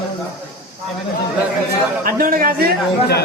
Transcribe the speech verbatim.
అడ్డు కాసి